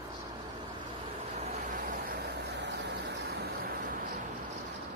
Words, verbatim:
(no speech)